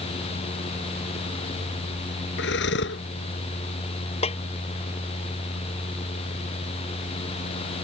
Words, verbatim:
(no speech)